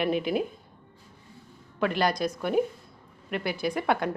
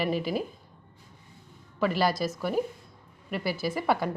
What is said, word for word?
అన్నిటిని పొడిలా చేసుకొని ప్రిపేర్ చేసి పక్కన